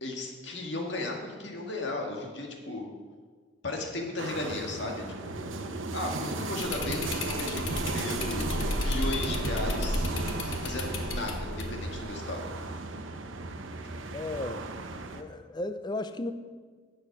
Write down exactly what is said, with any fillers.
Eles queriam ganhar, porque queriam ganhar. Hoje em dia, tipo, parece que tem muita regalia, sabe? Tipo, ah, poxa, da vez milhões de reais, não fizeram nada, independente do resultado. É, eu acho que no